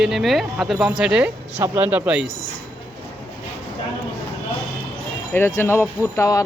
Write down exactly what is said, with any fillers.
নেমে হাতের বাম সাইডে শাপলা এন্টারপ্রাইজ। এটা হচ্ছে নবাবপুর টাওয়ার।